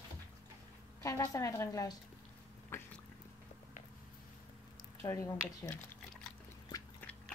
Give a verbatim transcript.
Kein Wasser mehr drin gleich. Entschuldigung, bitte schön.